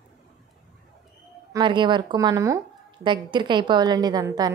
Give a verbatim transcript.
మరిగే వరకు మనము దగ్గరికి అయిపోవాలండి ఇదంతా.